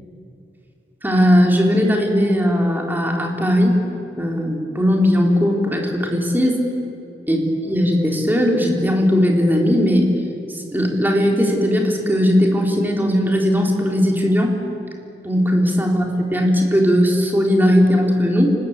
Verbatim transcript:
Enfin, je venais d'arriver à à à Paris, heu, Boulogne-Billancourt pour être précise et puis, heu, j'étais seule, j'étais entourée des amis, mais c l la vérité, c'était bien parce que j'étais confinée dans une résidence pour les étudiants, donc heu, ça va, c'était un petit peu de solidarité entre nous.